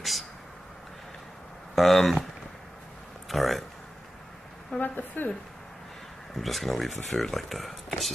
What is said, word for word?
Um, all right. What about the food? I'm just gonna leave the food like that. This is